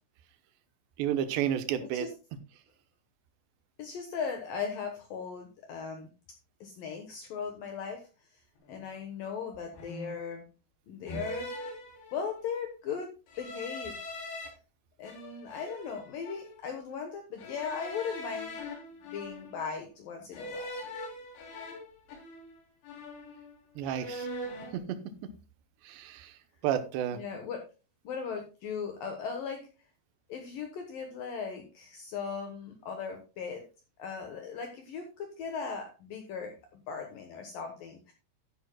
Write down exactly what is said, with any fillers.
Even the trainers get It's bit. just it's just that I have hold um, snakes throughout my life, and I know that they're they're well, they're good behaved, and I don't know. Maybe I would want that, but yeah, I wouldn't mind being bite once in a while. Nice. But uh, Yeah. What What about you? Uh, uh, like, if you could get like some other pet, uh, like if you could get a bigger apartment or something,